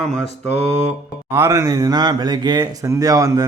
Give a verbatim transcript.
ನಮಸ್ತು. ಆರನೇ ದಿನ ಬೆಳಗ್ಗೆ ಸಂಧ್ಯಾ ವಂದನೆ.